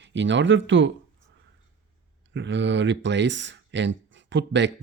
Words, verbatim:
In order to uh, replace and put back